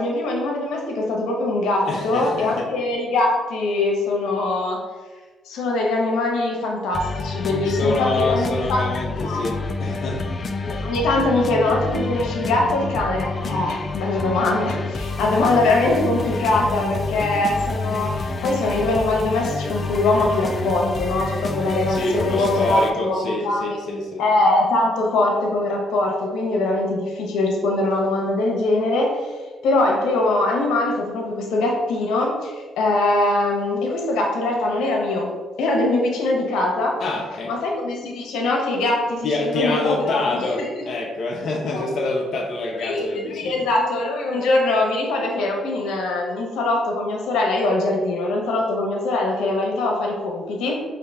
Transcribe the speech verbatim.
Il mio primo animale domestico è stato proprio un gatto e anche i gatti sono sono degli animali fantastici, bellissimi. Infatti Sono ogni sono veramente tanto sì. ogni tanto mi chiedono: "Ma tu preferisci il gatto o il cane?" Eh, bella domanda. Una domanda veramente complicata perché sono poi sono i due animali domestici con cui l'uomo ha più rapporto, no, c'è proprio una Sì, relazione proprio storico. Sì, sì, sì, sì. è tanto forte come rapporto, quindi è veramente difficile rispondere a una domanda del genere. Però il primo animale è stato proprio questo gattino, ehm, e questo gatto in realtà non era mio, era del mio vicino di casa, Ah, ma okay. sai come si dice, no, che i gatti si Ti ha ti scelgono ha i padroni? adottato, ecco, sei stato adottato dal gatto del Sì, sì, vicino. esatto. Lui un giorno mi ricordo che ero qui in in salotto con mia sorella, io ho il giardino, ero in salotto con mia sorella che l'aiutavo a fare i compiti